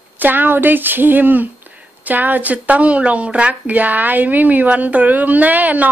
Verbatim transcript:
เจ้าได้ชิมเจ้าจะต้องหลงรักยายไม่มีวันลืมแน่นอน